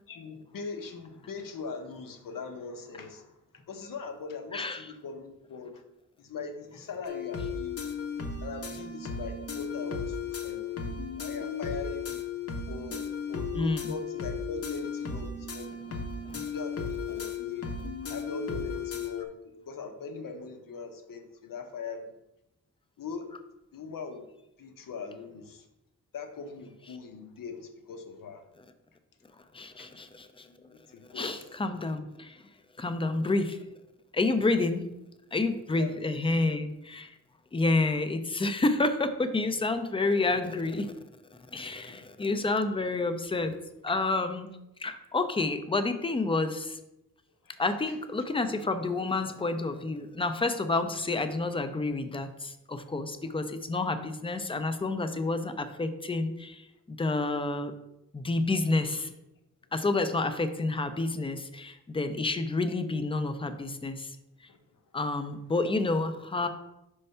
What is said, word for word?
she will pay she will pay through her nose for that nonsense because it's not her money. I'm not stealing from God. It's my it's the salary I'm paying and I'm giving it to my what I want to do for my I am firing for for Mm. not like not doing anything wrong with money. You can't do it for me. I'm not doing anything wrong because I'm spending my money to want to spend it without firing. Oh, the woman will pay through her nose. That company will go in debt because of her. It's a God. Calm down. Calm down. Breathe. Are you breathing? Are you Yeah. breathing? Hey. Yeah, it's you sound very angry. You sound very upset. Um okay, but the thing was I think looking at it from the woman's point of view, now, first of all, to say I do not agree with that, of course, because it's not her business, and as long as it wasn't affecting the the business, as long as it's not affecting her business, then it should really be none of her business. Um, but you know, her